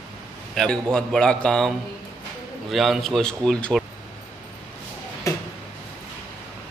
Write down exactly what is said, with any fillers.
एक बहुत बड़ा काम, रियांश को स्कूल छोड़